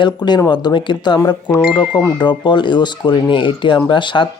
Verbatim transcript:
ব্যালকনির মাধ্যমে কিন্তু আমরা কোনো রকম ড্রপল ইউজ করিনি। এটি আমরা সাত